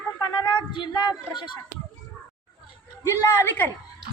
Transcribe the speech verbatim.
पन्हाळा जिल्हा प्रशासन जिल्हा अधिकारी